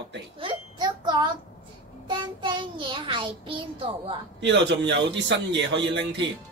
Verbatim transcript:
地。一個釘釘嘢喺邊度啊？呢度仲有啲新嘢可以拎添。